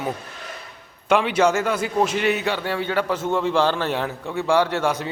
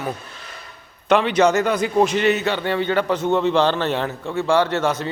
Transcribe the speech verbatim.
ਤਾਂ ਵੀ ਜ਼ਿਆਦਾ ਤਾਂ ਅਸੀਂ ਕੋਸ਼ਿਸ਼ ਇਹੀ ਕਰਦੇ ਹਾਂ ਵੀ ਜਿਹੜਾ ਪਸ਼ੂ ਆ ਵੀ ਬਾਹਰ ਨਾ ਜਾਣ, ਕਿਉਂਕਿ ਬਾਹਰ ਜੇ ਦਸ ਵੀਹ